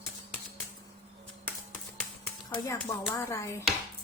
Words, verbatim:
เขาอยากบอกว่าอะไร